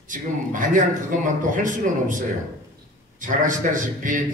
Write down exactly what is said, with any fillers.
지금 마냥 그것만 또 할 수는 없어요. 잘 아시다시피